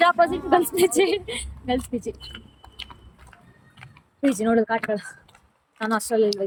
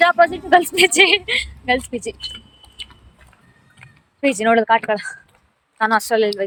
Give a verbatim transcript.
opposite girls PG girls PG PG ನೋಡೋದು ಕಾಟ್ಕಳ ನಾನು ಅಷ್ಟರಲ್ಲಿ